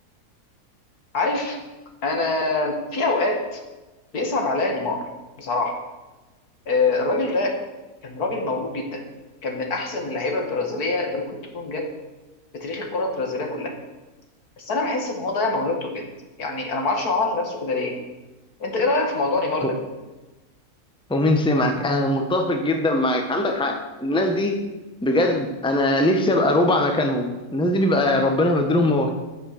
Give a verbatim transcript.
عارف، انا في اوقات بيصعب عليا نيمار بصراحه. آه، الراجل ده كان راجل موهوب جدا، كان من احسن اللعيبه البرازيليه اللي ممكن تكون جت في تاريخ الكره البرازيليه كلها. بس انا بحس ان هو ضيع موهبته جدا، يعني انا ما اعرفش هو عمل في نفسه كده ليه. انت ايه رايك في موضوع نيمار ده؟ ومين سمعك؟ انا متفق جدا معاك، عندك حق. الناس دي بجد انا نفسي ابقى ربع مكانهم. الناس دي بيبقى ربنا مديلهم موهبه.